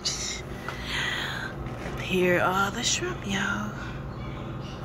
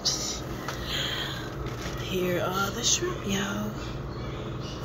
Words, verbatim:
Here are the shrimp, y'all.